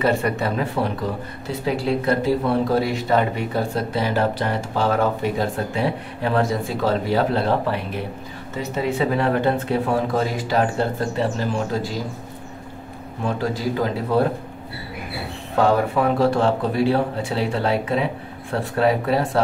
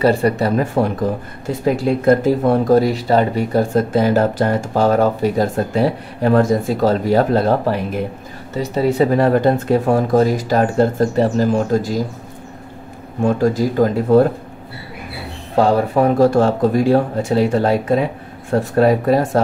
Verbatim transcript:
कर सकते हैं अपने फ़ोन को। तो इस पर क्लिक करते ही फ़ोन को रीस्टार्ट भी कर सकते हैं एंड आप चाहें तो पावर ऑफ भी कर सकते हैं, इमरजेंसी कॉल भी आप लगा पाएंगे। तो इस तरीके से बिना बटन्स के फ़ोन को रीस्टार्ट कर सकते हैं अपने मोटो जी मोटो G twenty four power phone को। तो आपको वीडियो अच्छा लगी तो लाइक करें, सब्सक्राइब करें।